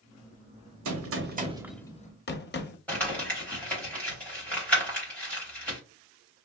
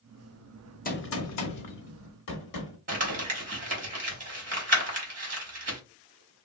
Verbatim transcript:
(no speech)